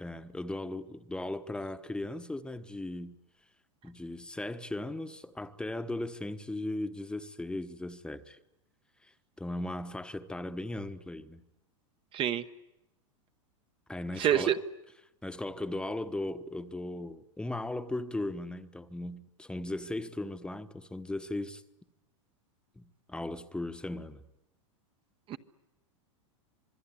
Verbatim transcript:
É, eu dou aula, dou aula para crianças, né, de, de sete anos até adolescentes de dezesseis, dezessete. Então é uma faixa etária bem ampla aí, né? Sim. Aí na Cê, escola, cê- na escola que eu dou aula, eu dou, eu dou uma aula por turma, né? Então não- são dezesseis turmas lá, então são dezesseis aulas por semana.